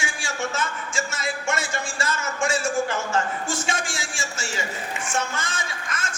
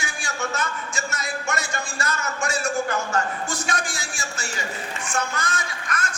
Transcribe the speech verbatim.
अहमियत होता जितना एक बड़े जमींदार और बड़े लोगों का होता है, उसका भी अहमियत नहीं है। समाज आज